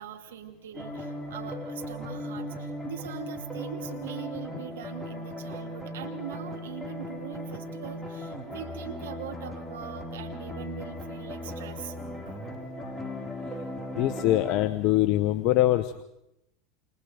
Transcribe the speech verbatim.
laughing till our stomach hurts. These are the things we will be done in the childhood. And now, even during festivals, we think about our work and even will feel like stress. Yes, uh, and do you remember our